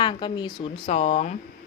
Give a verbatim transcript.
ล่างก็มีศูนย์สอง